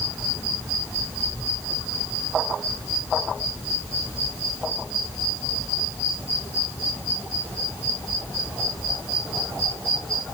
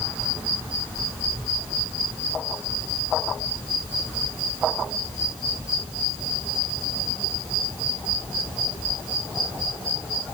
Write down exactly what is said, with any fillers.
(no speech)